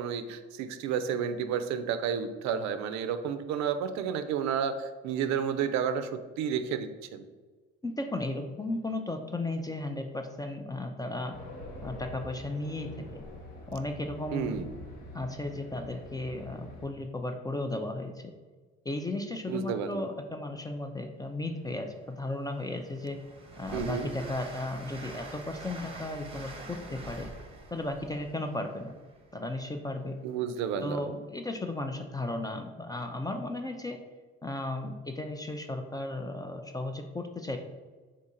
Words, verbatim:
ওই সিক্সটি বা seventy percent টাকাই উদ্ধার হয়। মানে এরকম কি কোনো ব্যাপার থাকে নাকি ওনারা নিজেদের মধ্যে ওই টাকাটা সত্যিই রেখে দিচ্ছেন? দেখুন এরকম কোনো তথ্য নেই যে একশো পার্সেন্ট আ তারা আ টাকা-পয়সা নিয়েই থাকে। অনেক এরকম হুম, আছে যে তাদেরকে আ ফুল রিকভার করেও দেওয়া হয়েছে। এই জিনিসটা বুঝতে শুধুমাত্র পারলাম। একটা মানুষের মধ্যে একটা মিথ হয়ে আছে, একটা ধারণা হয়ে আছে যে আ হুম, হুম। বাকি টাকাটা যদি এত পার্সেন্ট টাকা রিকভার করতে পারে, তাহলে বাকি টাকা কেন পারবে না? তারা নিশ্চয়ই পারবে। বুঝতে তো পারলাম। এটা শুধু মানুষের ধারণা। আ আমার মনে হয় যে আম এটা নিশ্চয়ই সরকার আ সহজে করতে চাইবে।